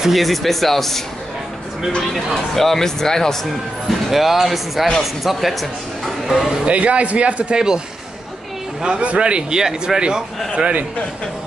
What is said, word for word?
Hier sieht es besser aus. Das Möbeline-Haus. Ja, müssen es reinhasten. Ja, müssen es reinhasten. Top Plätze. Hey guys, we have the table. Okay. It's ready. Yeah, it's ready. It's ready.